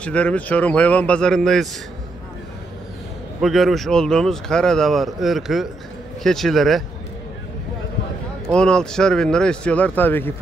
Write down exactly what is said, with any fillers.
Çorum Hayvan Pazarı'ndayız. Bu görmüş olduğumuz Karadavar ırkı keçilere on altışar bin lira istiyorlar. Tabii ki